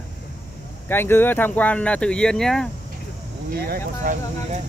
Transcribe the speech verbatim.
Các anh cứ tham quan tự nhiên nhé. Vui đấy, có sai vui đấy.